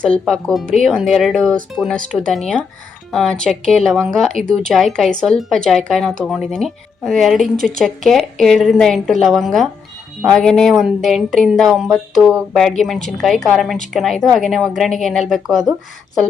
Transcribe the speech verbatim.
ಸ್ವಲ್ಪ ಕೊಬ್ಬರಿ, ಒಂದೆರಡು ಸ್ಪೂನಷ್ಟು ಧನಿಯಾ, ಚಕ್ಕೆ, ಲವಂಗ, ಇದು ಜಾಯಿಕಾಯಿ, ಸ್ವಲ್ಪ ಜಾಯಿಕಾಯಿ ನಾವು ತೊಗೊಂಡಿದ್ದೀನಿ, ಎರಡು ಇಂಚು ಚಕ್ಕೆ, ಏಳರಿಂದ ಎಂಟು ಲವಂಗ, ಹಾಗೆಯೇ ಒಂದು ಎಂಟರಿಂದ ಒಂಬತ್ತು ಬ್ಯಾಡಗಿ ಮೆಣಸಿನ್ಕಾಯಿ, ಖಾರ ಮೆಣಸಿನ್ಕಾಯಿ ಇದು, ಹಾಗೆಯೇ ಒಗ್ಗರಣೆಗೆ ಏನೆಲ್ಲ ಬೇಕೋ ಅದು, ಸ್ವಲ್ಪ